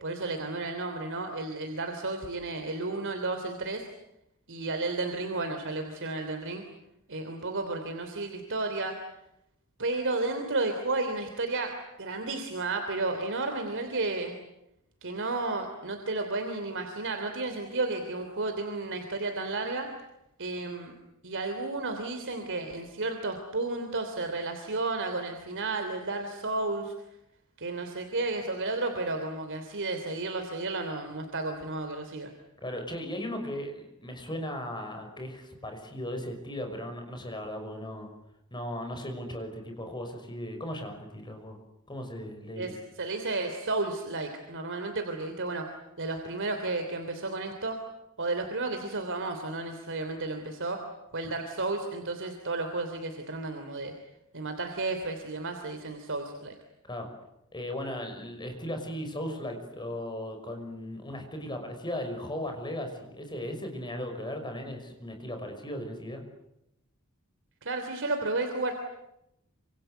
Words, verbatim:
Por eso le cambiaron el nombre, ¿no? El, el Dark Souls tiene el uno, el dos, el tres, y al Elden Ring, bueno, ya le pusieron el Elden Ring, eh, un poco porque no sigue la historia, pero dentro del juego hay una historia grandísima, ¿eh? Pero enorme, nivel que, que no, no te lo puedes ni imaginar. No tiene sentido que, que un juego tenga una historia tan larga, eh, y algunos dicen que en ciertos puntos se relaciona con el final del Dark Souls, que no sé qué, eso que el otro, pero como que así de seguirlo, seguirlo, no, no está confirmado que lo siga. Claro, che, y hay uno que me suena que es parecido de ese estilo, pero no, no sé la verdad, porque no, no, no sé mucho de este tipo de juegos así de... ¿Cómo se llama este estilo de juego? ¿Cómo se le dice? Es, se le dice Souls-like, normalmente, porque, viste, bueno, de los primeros que, que empezó con esto, o de los primeros que se hizo famoso, no necesariamente lo empezó, fue el Dark Souls, entonces todos los juegos así que se tratan como de, de matar jefes y demás se dicen Souls-like. Claro. Eh, bueno, el estilo así, Souls-like, o con una estética parecida del Hogwarts Legacy, ¿ese, ese tiene algo que ver también? ¿Es un estilo parecido? ¿Tenés idea? Claro, sí, yo lo probé, Hogwarts